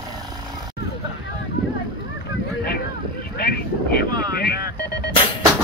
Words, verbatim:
Come on, Max.